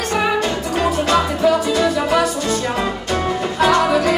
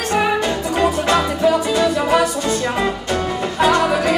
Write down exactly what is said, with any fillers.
Te contre par tes peurs, tu deviendras son chien.